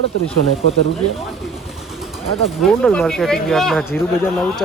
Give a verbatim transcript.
ત્રીસો ને એકોતેર રૂપિયા. આ તો ગોંડલ માર્કેટિંગ યાર્ડના જીરું બજારના